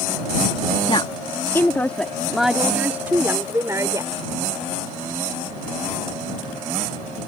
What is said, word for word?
Now, in the first place, my daughter is too young to be married yet.